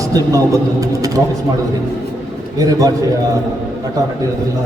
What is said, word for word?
ನಾವು ಬಂದು ಪ್ರಾಮಿಸ್ ಮಾಡಿದ್ವಿ ಬೇರೆ ಭಾಷೆಯ ನಟ ನಟಿಯರೆಲ್ಲ